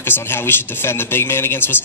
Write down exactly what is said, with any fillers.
on how we should defend the big man against Wisconsin.